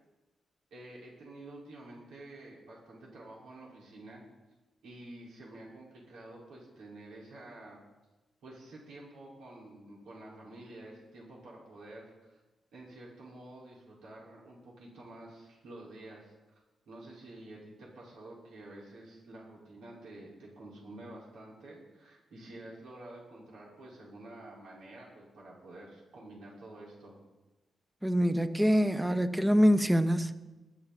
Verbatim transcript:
Eh, he tenido últimamente bastante trabajo en la oficina y se me ha complicado pues tener esa, pues ese tiempo con, con la familia, ese tiempo para poder en cierto modo disfrutar un poquito más los días. No sé si a ti te ha pasado que a veces la rutina te, te consume bastante y si has logrado encontrar pues alguna manera pues para poder combinar todo esto. Pues mira que ahora que lo mencionas.